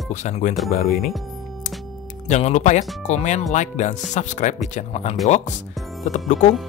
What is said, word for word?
kuusan gue yang terbaru ini. Jangan lupa ya, komen, like, dan subscribe di channel Unbewoks. Tetap dukung